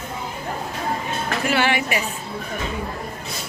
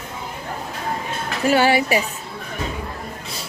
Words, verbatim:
Sino maraming test?